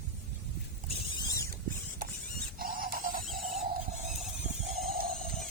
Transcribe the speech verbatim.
(no speech)